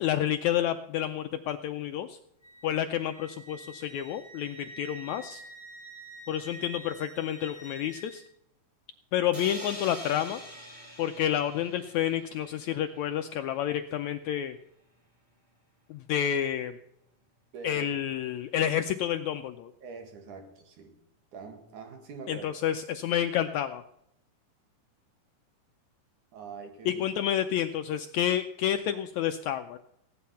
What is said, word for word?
La Reliquia de la, de la Muerte parte uno y dos fue la que más presupuesto se llevó, le invirtieron más, por eso entiendo perfectamente lo que me dices. Pero a mí en cuanto a la trama, porque la Orden del Fénix, no sé si recuerdas que hablaba directamente de el, el ejército del Dumbledore. Es exacto, sí. Ajá, sí me entonces eso me encantaba. Ay, y cuéntame de ti entonces, ¿qué, qué te gusta de Star Wars?